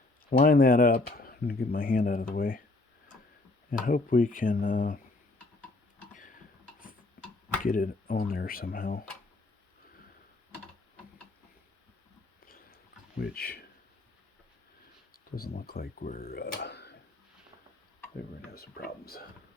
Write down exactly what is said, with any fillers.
line that up. I'm going to get my hand out of the way. And hope we can uh, get it on there somehow. Which doesn't look like we're, uh, we're going to have some problems.